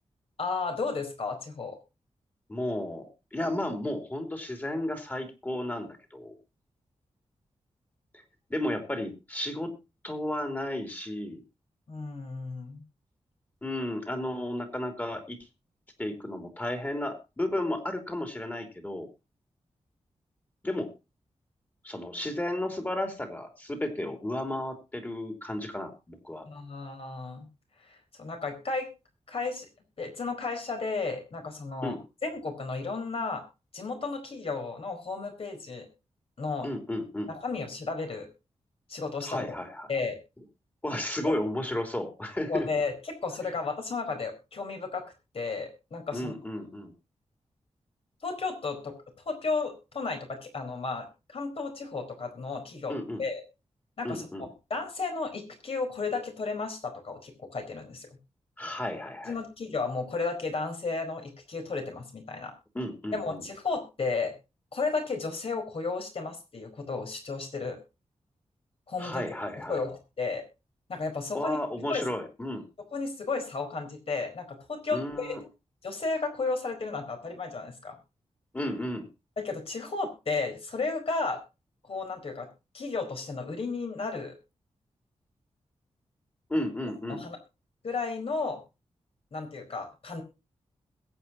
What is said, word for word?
ああ、どうですか地方。もう、いや、まあもう本当自然が最高なんだけど、でもやっぱり仕事はないし、うーん。うん、あの、なかなか生きていくのも大変な部分もあるかもしれないけど、でも、その自然の素晴らしさが全てを上回ってる感じかな、僕は。ああ。そう、なんか一回、会社、別の会社で、なんかその、うん、全国のいろんな地元の企業のホームページうん、のうん、うん。中身を調べる仕事をしたはいことがあっはいはて、い。わ、すごい面白そう。そうで、結構それが私の中で興味深くて、なんかうん、その、うん、うん。東京都とか、東京都内とか、きあの、まあ、関東地方とかの企業うん、うん、って、なんうん、うん。かその、男性の育休をこれだけ取れましたとかを結構書いてるんですよ。はいはいはうちのい。企業はもうこれだけ男性の育休取れてますみたいな。うん、うん、でも地方ってこれだけ女性を雇用してますっていうことを主張してるホームページはいはいがすごい多くはい。て、なんかやっぱそこにわあ、すごい、面白い。うん。そこにすごい差を感じて、なんか東京うってーん。女性が雇用されてるなんて当たり前じゃないですか。うんうん。だけど地方ってそれがこうなんていうか企業としての売りになるうんうんうん。の花ぐらいのなんていうか、かん